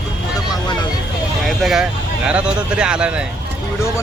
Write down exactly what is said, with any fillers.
मोदक मागवायला काय तर काय घरात होता तरी आला नाही. व्हिडिओ